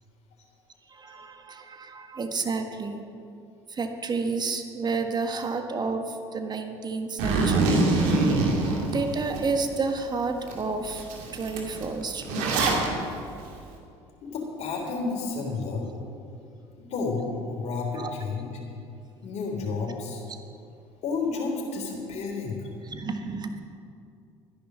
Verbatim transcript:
Exactly. Factories were the heart of the nineteenth century. Data is the heart of twenty-first. The pattern is similar, though rapid change, new jobs, old jobs disappearing.